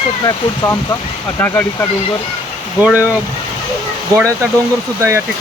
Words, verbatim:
नाही पुढचा आमचा ढगाडीचा डोंगर, गोडे गोड्याचा डोंगर सुद्धा या ठिकाणी